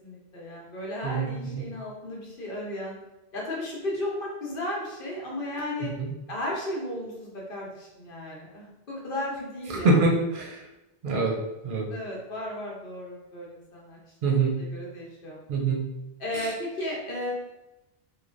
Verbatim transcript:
Kesinlikle yani, böyle, Hı her hı. iyi şeyin altında bir şey arayan Ya, tabii şüpheci olmak güzel bir şey ama Hı yani hı. her şey mi olumsuz be kardeşim yani? O kadar da değil yani. Evet, evet. Evet, var, var, doğru. Böyle insanlar, Hı kişiden hı. kişiye göre değişiyor. Hı hı. Eee, peki, eee